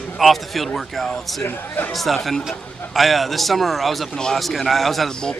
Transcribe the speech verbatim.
off the field workouts and stuff. And I uh, this summer I was up in Alaska and I, I was out of the bullpen